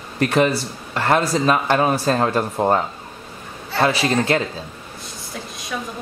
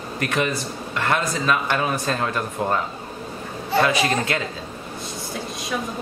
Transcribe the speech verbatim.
Because how does it not? I don't understand how it doesn't fall out. How is she gonna get it then? She shoves the whole